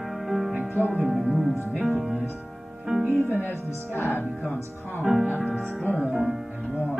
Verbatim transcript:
and clothing removes nakedness, even as the sky becomes calm after storm and warm